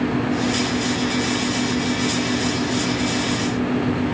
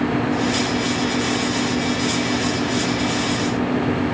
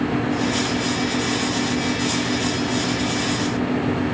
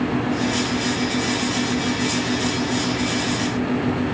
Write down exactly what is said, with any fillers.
(no speech)